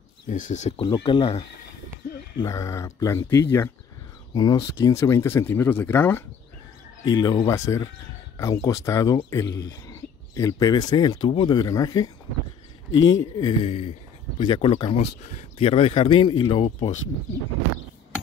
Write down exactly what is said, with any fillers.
Ese, se coloca la, la plantilla unos quince a veinte centímetros de grava y luego va a ser a un costado el, el P V C, el tubo de drenaje, y eh, pues ya colocamos tierra de jardín y luego pues